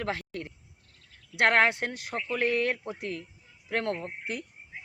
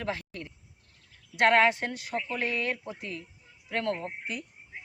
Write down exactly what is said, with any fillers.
বাহিরে যারা আছেন সকলের প্রতি প্রেম ভক্তি